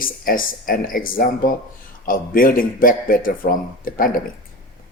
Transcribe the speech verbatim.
as an example of building back better from the pandemic.